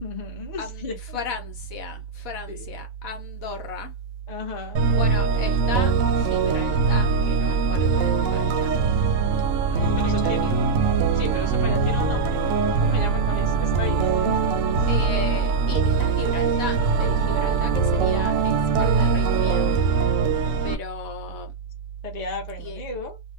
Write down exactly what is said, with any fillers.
An- Francia, Francia, Andorra. Ajá. Bueno, está Gibraltar, que no es parte de España. Pero eso tiene. Sí, pero eso España tiene un nombre. Me llamo con eso, estoy. Eh, y está Gibraltar, el Gibraltar que sería es parte del Reino Unido. Pero. Sería Reino Unido.